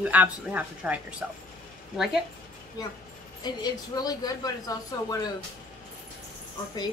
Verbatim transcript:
You absolutely have to try it yourself. You like it? Yeah. It, it's really good, but it's also one of our favorites.